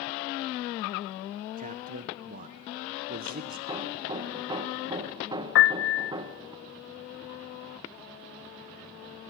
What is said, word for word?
Chapter one. The Zigzag.